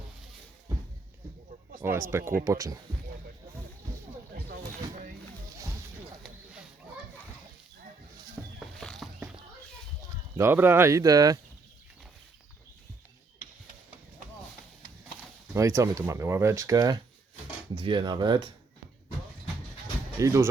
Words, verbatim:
ОСП Клопочин. Dobra, idę. No i co my tu mamy? Ławeczkę. Dwie nawet. I dużo.